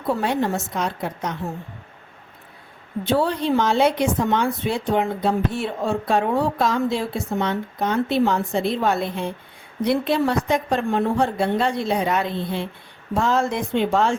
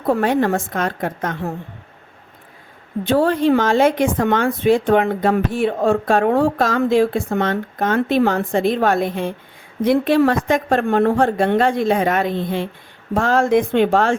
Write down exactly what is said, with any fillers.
को मैं नमस्कार करता हूँ। जो हिमालय के समान श्वेत वर्ण, गंभीर और करोड़ों कामदेव के समान कांतिमान शरीर वाले हैं, जिनके मस्तक पर मनोहर गंगा जी लहरा रही हैं, भाल देश में बाल